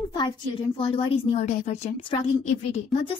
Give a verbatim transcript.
Five children worldwide is neurodivergent, struggling every day, not just